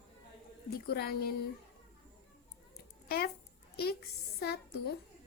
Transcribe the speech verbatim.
dikurangin f x satu